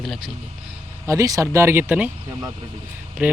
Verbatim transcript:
లక్షలకి. అది సర్దార్ గీతని ప్రేమ